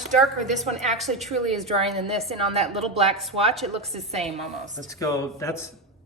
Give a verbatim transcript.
darker this one actually truly is drying than this, and on that little black swatch it looks the same almost. Let's go, that's